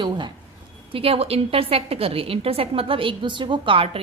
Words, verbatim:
है, ठीक है, वो इंटरसेक्ट कर रही है। इंटरसेक्ट मतलब एक दूसरे को काट रही है।